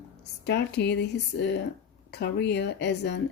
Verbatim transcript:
started his uh, career as an